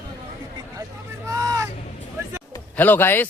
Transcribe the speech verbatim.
hello guys,